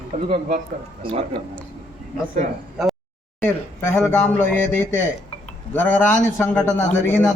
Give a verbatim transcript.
పహల్గామ్లో ఏదైతే జరగరాని సంఘటన జరిగిన